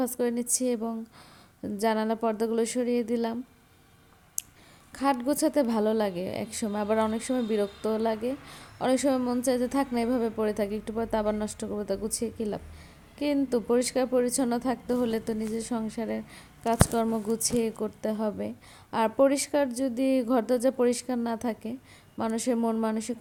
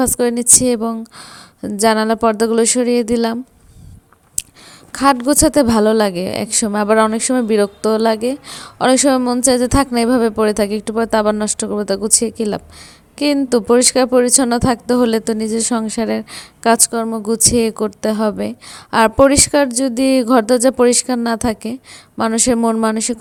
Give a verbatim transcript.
ভাঁজ করে নিচ্ছি এবং জানালার পর্দাগুলো সরিয়ে দিলাম। খাট গোছাতে ভালো লাগে একসময়, আবার অনেক সময় বিরক্ত লাগে, অনেক সময় মন চায় যে থাক না এভাবে পড়ে থাকি, একটু পরে তো আবার নষ্ট করবো, তা গুছিয়ে কী লাভ। কিন্তু পরিষ্কার পরিচ্ছন্ন থাকতে হলে তো নিজের সংসারের কাজকর্ম গুছিয়ে করতে হবে। আর পরিষ্কার যদি ঘর দরজা পরিষ্কার না থাকে মানুষের মন মানসিক